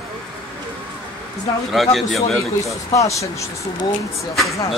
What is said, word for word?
Znali kako su oni koji su spašeni, što su u bolnici, jel se znaš?